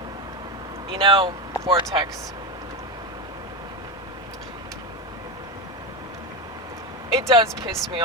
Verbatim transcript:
You know, Vortex. It does piss me